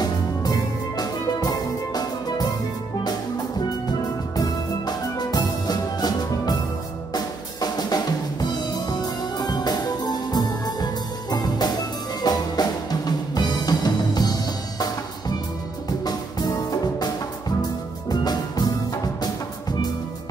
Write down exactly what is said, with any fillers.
(no speech)